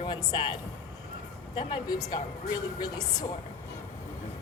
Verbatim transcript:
Everyone said. Then my boobs got really, really sore.